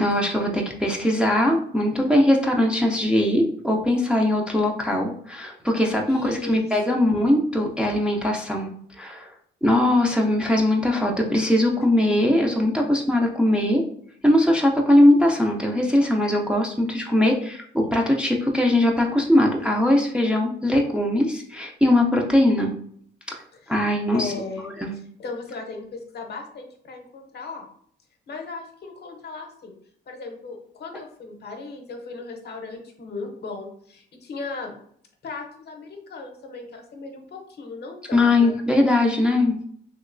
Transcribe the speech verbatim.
Eu acho que eu vou ter que pesquisar muito bem restaurante antes de ir ou pensar em outro local. Porque sabe uma coisa que me pega muito é a alimentação. Nossa, me faz muita falta. Eu preciso comer, eu sou muito acostumada a comer. Eu não sou chata com alimentação, não tenho restrição, mas eu gosto muito de comer o prato típico que a gente já tá acostumado. Arroz, feijão, legumes e uma proteína. Ai, não sei. É, então você vai ter que pesquisar bastante para encontrar lá. Mas eu acho que encontra lá sim. Por exemplo, quando eu fui em Paris, eu fui num restaurante muito bom e tinha pratos americanos também, que eu assemelho um pouquinho, não tanto. Ai, verdade, né?